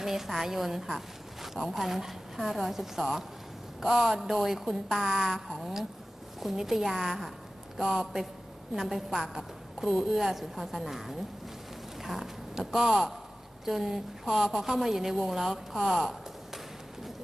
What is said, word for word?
เมษายนค่ะสองพันห้าร้อยสิบสองก็โดยคุณตาของคุณนิตยาค่ะก็ไปนำไปฝากกับครูเอื้อสุนทรสนานค่ะแล้วก็จนพอพอเข้ามาอยู่ในวงแล้วก็